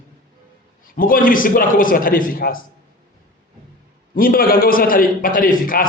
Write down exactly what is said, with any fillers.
mugo ntibisigura ko bose batari efficace. Nimba abaganga bose batari batari efficace